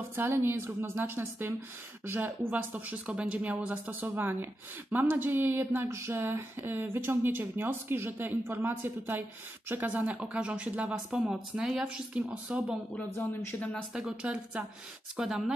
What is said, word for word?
wcale nie jest równoznaczne z tym, że u Was to wszystko będzie miało zastosowanie. Mam nadzieję jednak, że wyciągniecie wnioski, że te informacje tutaj przekazane okażą się dla Was pomocne. Ja wszystkim osobom urodzonym siedemnastego czerwca składam